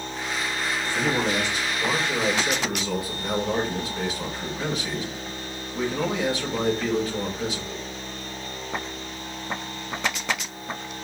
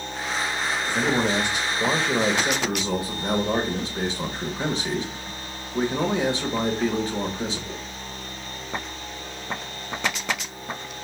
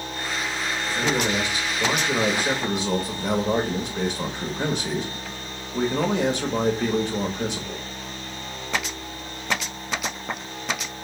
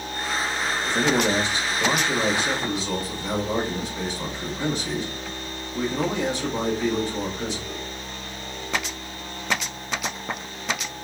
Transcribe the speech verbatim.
If anyone asks, how can I accept the results of valid arguments based on true premises, we can only answer by appealing to our principle.